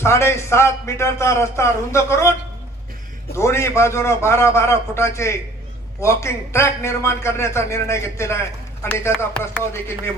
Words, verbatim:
साडेसात मीटरचा रस्ता रुंद करून दोन्ही बाजूने बारा बारा फुटाचे वॉकिंग ट्रॅक निर्माण करण्याचा निर्णय घेतलेला आहे आणि त्याचा प्रस्ताव देखील मी